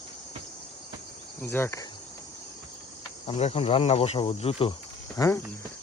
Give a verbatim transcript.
যাক আমরা এখন রান্না বসাবো দ্রুত। হ্যাঁ